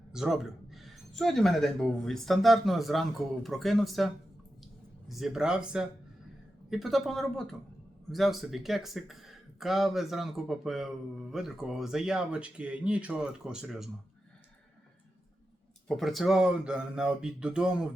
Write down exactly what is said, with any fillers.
Зроблю. Сьогодні в мене день був від стандартного. Зранку прокинувся, зібрався і потопав на роботу. Взяв собі кексик, кави зранку попив, видрукував заявочки, нічого такого серйозного. Попрацював на обід додому.